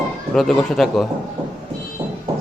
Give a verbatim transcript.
রোদে বসে থাকো।